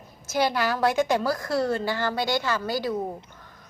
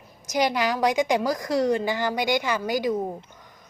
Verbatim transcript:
แช่น้ำไว้ตั้งแต่เมื่อคืนนะคะไม่ได้ทำไม่ดู